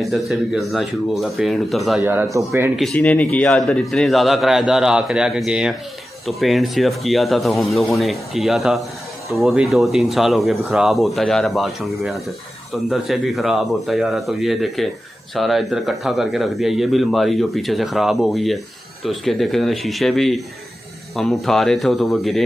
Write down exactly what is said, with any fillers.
इधर से भी गिरना शुरू होगा, पेंट उतरता जा रहा है। तो पेंट किसी ने नहीं किया, इधर इतने ज़्यादा किराएदार आकर आके गए हैं, तो पेंट सिर्फ किया था तो हम लोगों ने किया था, तो वो भी दो तीन साल हो गए, भी ख़राब होता जा रहा है बारिशों की वजह से, तो अंदर से भी ख़राब होता जा रहा है। तो ये देखे सारा इधर इकट्ठा करके रख दिया, ये भी अलमारी जो पीछे से ख़राब हो गई है, तो इसके देखे शीशे भी हम उठा रहे थे तो वो गिरे।